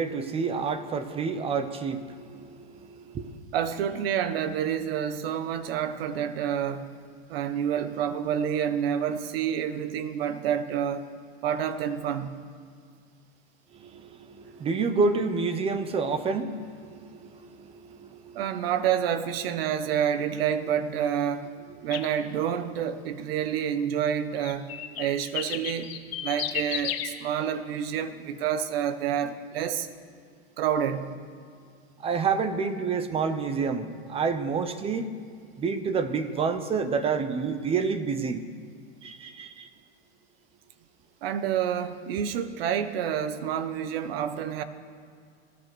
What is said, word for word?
to see art for free or cheap. Absolutely, and uh, there is uh, so much art for that, uh, and you will probably uh, never see everything, but that uh, part of the fun. Do you go to museums often? Uh, not as efficient as I did like, but uh, when I don't, uh, it really enjoy it. Uh, I especially like a smaller museum because uh, they are less crowded. I haven't been to a small museum. I've mostly been to the big ones that are u- really busy. And uh, you should try it. Uh, small museum often have